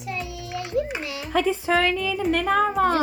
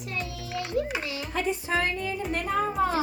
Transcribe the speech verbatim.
Söyleyelim mi? Hadi söyleyelim. Neler var?